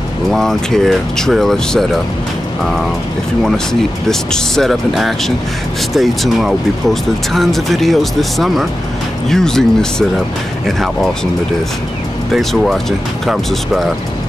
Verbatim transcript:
lawn care trailer setup. Um, if you want to see this setup in action, stay tuned. I will be posting tons of videos this summer using this setup and how awesome it is. Thanks for watching. Comment, subscribe.